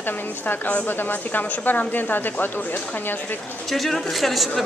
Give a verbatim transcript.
ადამიანის დააკავება და მათი გამოშვება რამდენად ადეკვატურია თქვენი აზრით? ჯერჯერობით ხელისუფლება